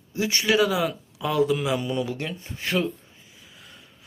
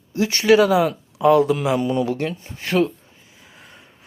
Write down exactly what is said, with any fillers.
üç liradan aldım ben bunu bugün. Şu